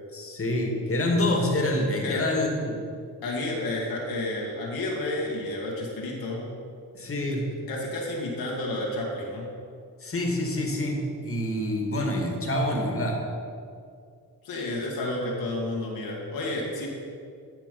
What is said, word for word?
Sí, que eran dos, era el, el- era Eh, el, Aguirre, ja- el Aguirre y el Chespirito, sí, casi casi imitando lo de Chaplin, ¿no? sí, sí, sí, sí, y bueno, y el Chavo ni hablar. Sí, es algo que todo el mundo mira. Oye, si